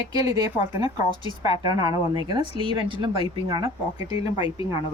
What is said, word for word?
നെക്കിൽ ഇതേപോലെ തന്നെ ക്രോസ് സ്റ്റിച്ച് പാറ്റേൺ ആണ് വന്നിരിക്കുന്നത്. സ്ലീവ് എൻഡിലും പൈപ്പിംഗ് ആണ്, പോക്കറ്റിലും പൈപ്പിംഗ് ആണ്.